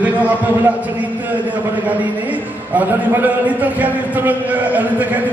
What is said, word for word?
Tengok apa pula cerita dia pada kali ini uh, daripada Little Kelly turun uh, Little Kelly